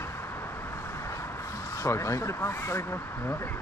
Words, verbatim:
Sorry, mate. Ja.